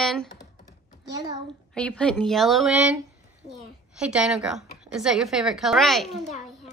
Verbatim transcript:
in? Yellow. Are you putting yellow in? Yeah. Hey, Dino Girl, is that your favorite color? Right.